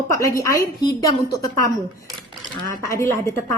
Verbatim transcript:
top up lagi air, hidang untuk tetamu. Ha, tak adalah ada tetamu